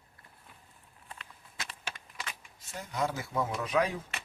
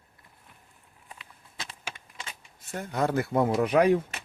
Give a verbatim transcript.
Все, гарних вам урожаїв.